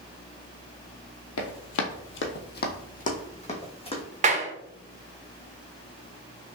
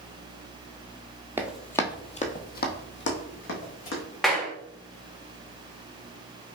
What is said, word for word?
(no speech)